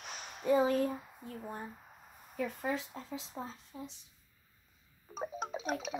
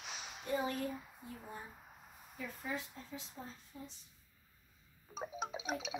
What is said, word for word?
Billy, you won. Your first ever Splatfest. Like,